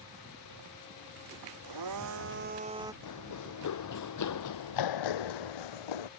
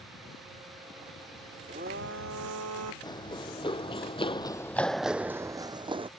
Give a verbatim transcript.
(no speech)